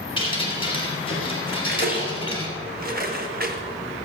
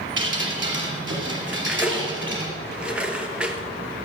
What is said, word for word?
(no speech)